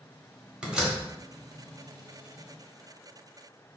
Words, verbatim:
(no speech)